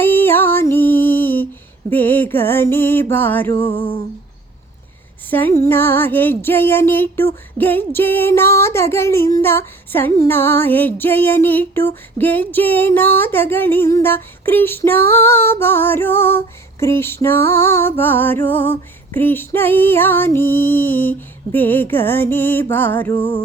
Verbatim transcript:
ಅಯ್ಯಾನಿ ಬೇಗನೆ ಬಾರೋ. ಸಣ್ಣ ಹೆಜ್ಜೆಯನಿಟ್ಟು ಗೆಜ್ಜೆ ನಾದಗಳಿಂದ, ಸಣ್ಣ ಹೆಜ್ಜೆಯನಿಟ್ಟು ಗೆಜ್ಜೆ ನಾದಗಳಿಂದ ಕೃಷ್ಣ ಬಾರೋ ಕೃಷ್ಣ ಬಾರೋ, ಕೃಷ್ಣಯ್ಯ ನೀ ಬೇಗನೆ ಬಾರೋ.